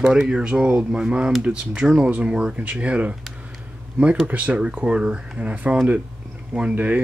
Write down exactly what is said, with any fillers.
About eight years old, my mom did some journalism work and she had a microcassette recorder, and I found it one day